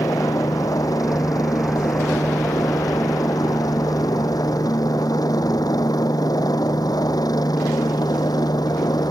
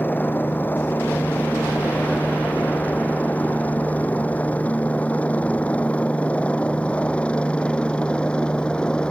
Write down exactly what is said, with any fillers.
(no speech)